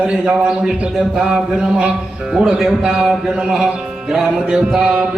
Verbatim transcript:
जवान इष्ट देवताभ्यो नमः कुल देवताभ्यो नमः ग्राम देवता